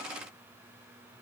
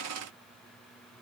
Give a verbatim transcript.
(no speech)